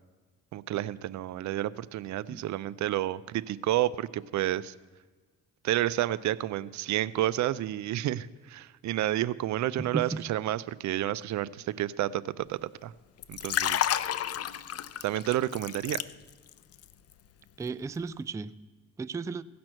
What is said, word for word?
Como que la gente no le dio la oportunidad y solamente lo criticó porque pues Taylor estaba metida como en cien cosas y, y nadie dijo como no, yo no la voy a escuchar más porque yo no la escuché a un artista que está ta ta ta ta ta ta. Entonces, también te lo recomendaría. Eh, ese lo escuché. De hecho, ese lo